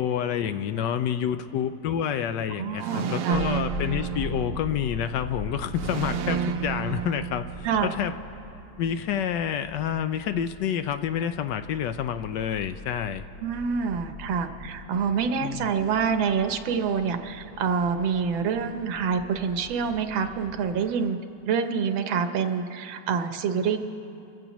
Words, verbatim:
อะไรอย่างงี้เนาะมียูทูบด้วยอะไรอย่างเงี้ยครับแล้วก็เป็น เอช บี โอ ก็มีนะครับผมก็คือสมัครแทบทุกอย่างนั่นแหละครับค่ะก็แทบมีแค่อ่ามีแค่ Disney ครับที่ไม่ได้สมัครที่เหลือสมัครหมดเลยใช่อาค่ะอ๋อไม่แน่ใจว่าใน เอช บี โอ เนี่ยเอ่อมีเรื่อง High Potential ไหมคะคุณเคยได้ยินเรื่องนี้ไหมคะเป็นเอ่อซีรีส์